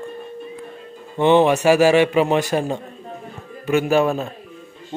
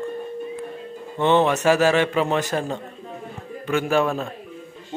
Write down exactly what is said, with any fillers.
ಹ್ಞೂ ಹೊಸ ಧಾರಾವಾಹಿ ಪ್ರಮೋಷನ್ನು ಬೃಂದಾವನ.